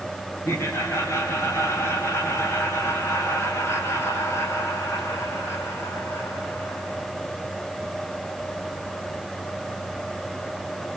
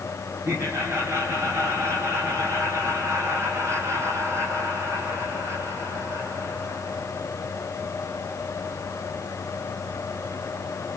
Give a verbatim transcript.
(no speech)